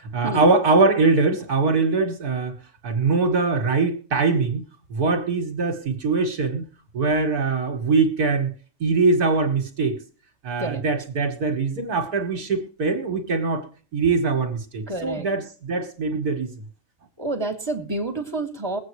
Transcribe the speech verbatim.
uh, our our elders our elders uh, uh, know the right timing, what is the situation where uh, we can erase our mistakes. uh, Correct. that's that's the reason after we shift pen we cannot erase our mistakes, so Correct. that's that's maybe the reason. Oh, that's a beautiful thought